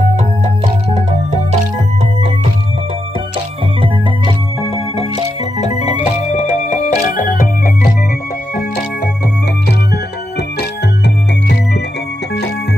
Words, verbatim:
(no speech)